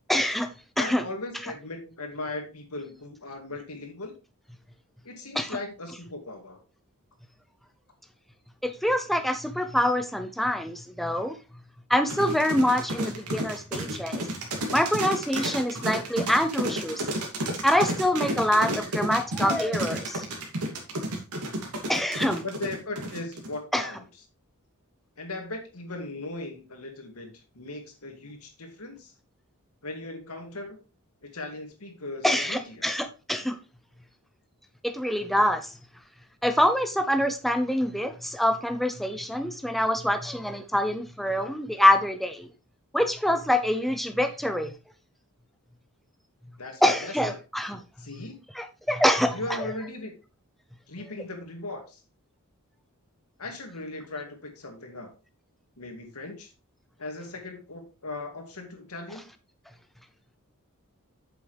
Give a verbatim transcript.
I've always admit, admired people who are multilingual. It seems like a superpower. It feels like a superpower sometimes, though. I'm still very much in the beginner stages. My pronunciation is likely atrocious, and I still make a lot of grammatical errors. But the effort is what counts. And I bet even knowing a little bit makes a huge difference when you encounter Italian speakers in India. It really does. I found myself understanding bits of conversations when I was watching an Italian film the other day, which feels like a huge victory. That's fantastic. See, you are already re- reaping the rewards. I should really try to pick something up. Maybe French as a second op- uh, option to Italian.